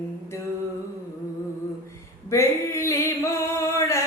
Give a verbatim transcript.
ಬೆಳ್ಳಿ ಮೋಡ